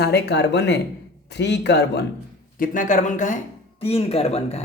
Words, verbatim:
सारे कार्बन है three carbon, कितना कार्बन का है, तीन कार्बन का है।